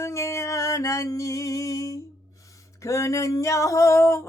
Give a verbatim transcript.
하나님 그는 여호와